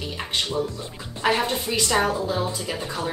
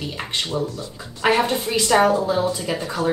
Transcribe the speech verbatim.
the actual look. I have to freestyle a little to get the color